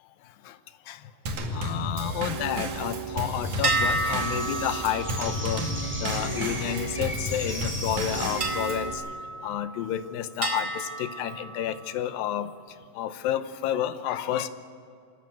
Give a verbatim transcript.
Uh, oh, that uh, th- uh, tough one. Uh, maybe the height of uh, the Renaissance in Flor- uh, Florence uh, to witness the artistic and intellectual uh, uh, fer- fervor of first